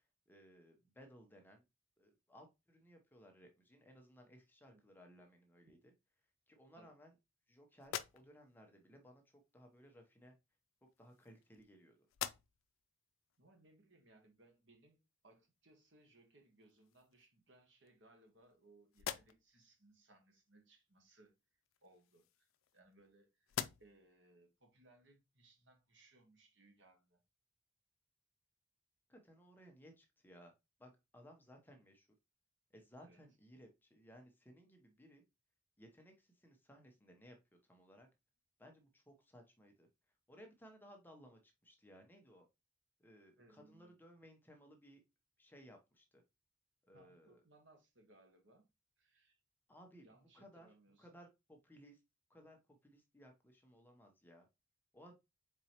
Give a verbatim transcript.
eee, battle denen, ııı, alt türünü yapıyorlar rap müziğin. En azından eski şarkıları hâliyle benim öyleydi. Ki ona Tabii. rağmen Joker o dönemlerde bile bana çok daha böyle rafine, çok daha kaliteli geliyordu. Ama ne bileyim yani ben benim açıkçası Joker'i gözümden düşüren şey galiba o yeteneksizsiniz sahnesine çıkması oldu. Yani böyle eee popülerliğin peşinden koşuyormuş gibi geldi. Hakikaten o oraya niye çıktı ya? Bak adam zaten meşhur. E zaten Evet. iyi rapçi. Yani senin gibi biri yeteneksizsiniz sahnesinde ne yapıyor tam olarak? Bence bu çok saçmaydı. Oraya bir tane daha dallama çıkmıştı ya. Neydi o? Ee, kadınları Eee dövmeyin temalı bir şey yapmıştı. Ee, Tanrı Manas'tı galiba. Abi bu Yanlış kadar bu hatırlamıyorsam. kadar popülist, bu kadar popülist bir yaklaşım olamaz ya. O